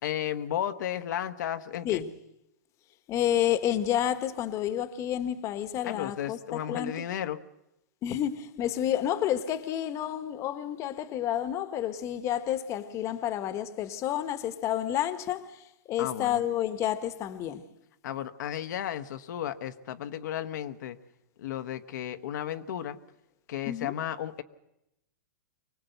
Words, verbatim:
En botes, lanchas, ¿en qué? Sí. Eh, en yates, cuando vivo aquí en mi país a Ay, pero la usted es costa una mujer de atlántica. dinero. Me subí, no, pero es que aquí no, obvio un yate privado no, pero sí yates que alquilan para varias personas. He estado en lancha, he Ah, bueno. estado en yates también. Ah, bueno, ahí ya en Sosúa está particularmente lo de que una aventura que se Ujú. llama un